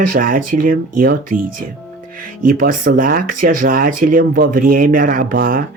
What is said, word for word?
тяжателем и отыди. И посла к тяжателям во время раба